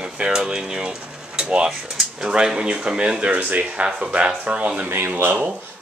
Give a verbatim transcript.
A fairly new washer. And right when you come in, there is a half a bathroom on the main level.